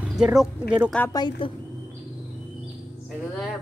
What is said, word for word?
Jeruk, jeruk apa itu?